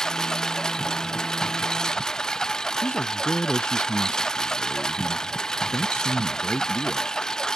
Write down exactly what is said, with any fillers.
We are glad that you came. That seemed a great deal.